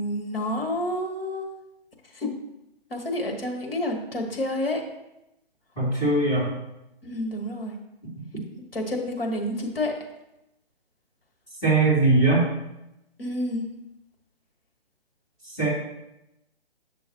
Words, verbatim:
nó nó xuất hiện ở trong những cái trò, trò chơi ấy. Trò chơi à? Ừ, đúng rồi, trò chơi liên quan đến trí tuệ. Xe gì á? Ừ. Xe